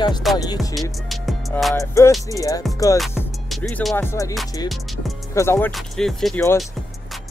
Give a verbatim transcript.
I started YouTube, alright, firstly, yeah, because the reason why I started YouTube, because I wanted to do videos